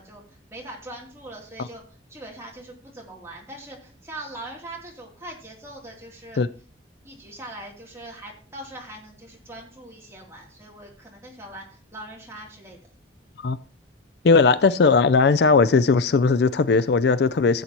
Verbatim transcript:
就没法专注了，所以就剧本杀就是不怎么玩。但是像狼人杀这种快节奏的，就是一局下来就是还倒是还能就是专注一些玩，所以我可能更喜欢玩狼人杀之类的。啊，因为狼，但是狼狼人杀我是就是不是就特别，我记得就特别喜